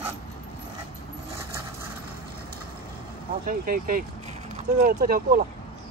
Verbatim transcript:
好，可以可以可以，这个这条过了。